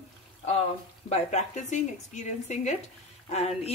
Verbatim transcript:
uh, by practicing, experiencing it, and